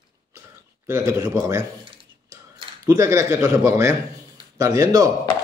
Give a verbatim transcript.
¿Tú crees que esto se puede comer? ¿Tú te crees que esto se puede comer? ¿Estás viendo?